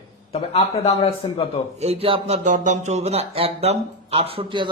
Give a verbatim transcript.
তবে আপনার দাম রাখছেন কত? এইটা আপনার দরদাম চলবে না, একদম আটষট্টি হাজার